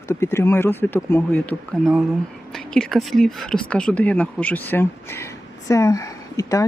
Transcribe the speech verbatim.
хто підтримує розвиток мого ютуб каналу. Кілька слів розкажу, де я знаходжуся. Це Італія.